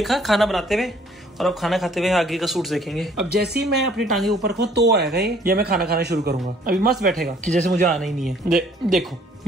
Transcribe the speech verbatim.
देखा खाना बनाते हुए और अब खाना खाते हुए आगे का सूट देखेंगे। अब जैसे ही मैं अपनी टांगे ऊपर रखूं तो आएगा ये, या मैं खाना खाना शुरू करूंगा। अभी मस्त बैठेगा कि जैसे मुझे आना ही नहीं है। दे, देखो